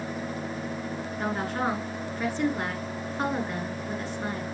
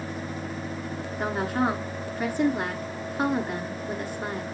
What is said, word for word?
Jean Valjean, dressed in black, followed them with a smile.